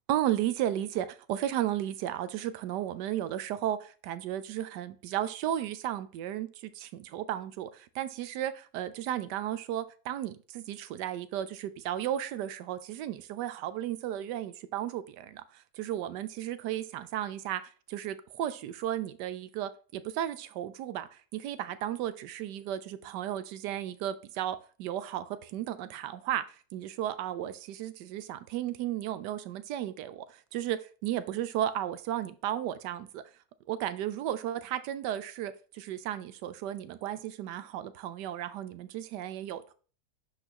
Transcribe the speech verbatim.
嗯，理解理解，我非常能理解啊。就是可能我们有的时候感觉就是很比较羞于向别人去请求帮助，但其实，呃，就像你刚刚说，当你自己处在一个就是比较优势的时候，其实你是会毫不吝啬地愿意去帮助别人的。就是我们其实可以想象一下，就是或许说你的一个也不算是求助吧，你可以把它当作只是一个就是朋友之间一个比较友好和平等的谈话。你就说：“啊，我其实只是想听一听你有没有什么建议给我。”就是你也不是说，啊，我希望你帮我这样子。我感觉如果说他真的是就是像你所说，你们关系是蛮好的朋友，然后你们之前也有